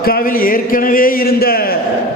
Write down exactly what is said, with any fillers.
மக்காவில் ஏற்கனவே இருந்த